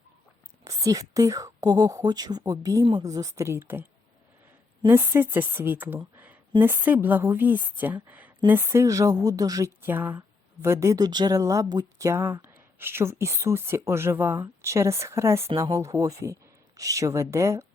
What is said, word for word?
всіх тих, кого хочу в обіймах зустріти. Неси це світло, неси благовістя, неси жагу до життя, веди до джерела буття, що в Ісусі ожива через хрест на Голгофі, що веде